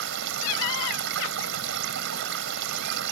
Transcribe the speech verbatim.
(no speech)